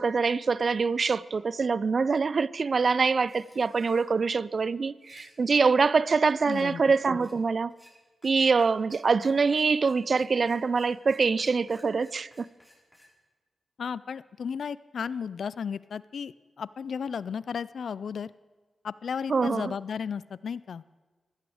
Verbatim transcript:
त्याचा टाईम स्वतःला देऊ शकतो. तसं लग्न झाल्यावरती मला नाही वाटत, की आपण एवढं करू शकतो. कारण की म्हणजे एवढा पश्चाताप झाला ना, खरं सांगू तुम्हाला, की अ, म्हणजे अजूनही तो विचार केला ना, तर मला इतकं टेन्शन येतं खरंच. हां, पण तुम्ही ना एक छान मुद्दा सांगितलात, की आपण जेव्हा लग्न करायच्या अगोदर आपल्यावर हो, इतक्या हो. जबाबदाऱ्या नसतात, नाही का?